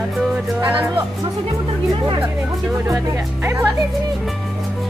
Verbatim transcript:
Satu, dua. Kanan dulu. Maksudnya muter gimana? Satu, dua, tiga. Ayo buatin sini.